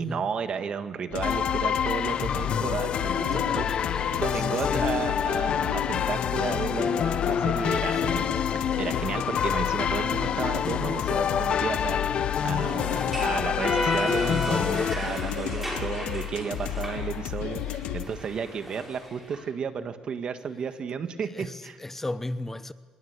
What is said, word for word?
Y no, era, era un ritual esperar todos los domingos a, domingos a, a, a juntarse a ver la serie. Era genial porque me encima todo el mundo estaba todo el mundo se va a, a, a las redes sociales y todo el mundo estaba hablando de, todo, de qué había pasado en el episodio. Entonces había que verla justo ese día para no spoilearse al día siguiente. Es, eso mismo, eso